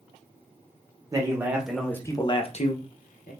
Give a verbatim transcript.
Then he laughed, and all his people laughed too.